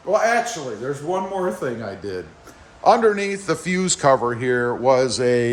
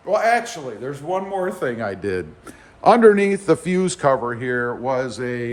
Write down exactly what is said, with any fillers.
Well, actually, there's one more thing I did. Underneath the fuse cover here was a